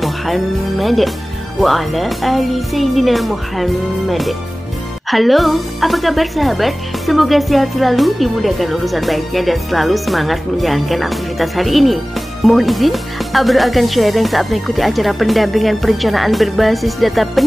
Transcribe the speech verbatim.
Muhammad wa ala ali Sayyidina Muhammad. Halo, apa kabar sahabat? Semoga sehat selalu, dimudahkan urusan baiknya, dan selalu semangat menjalankan aktivitas hari ini. Mohon izin, Abro akan sharing saat mengikuti acara pendampingan perencanaan berbasis data pendidikan